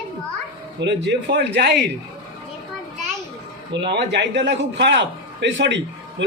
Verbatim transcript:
বলে যে ফল জাইর, বলো আমার জাইরদানা খুব খারাপ, এই সরি